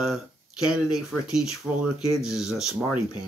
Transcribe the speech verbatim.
uh, candidate for a teach for older kids is a Smarty Pants.